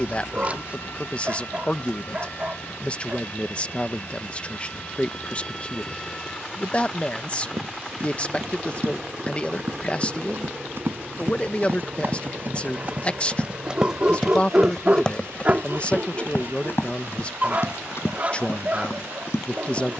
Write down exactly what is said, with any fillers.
that for purposes of arguing it, Mister Wegg made a smiling demonstration of great perspicuity. Would that man's be expected to throw any other capacity in? Or would any other capacity be considered extra? This was often repeated to him, and the secretary wrote it down on his paper, drawing down, looked his ugly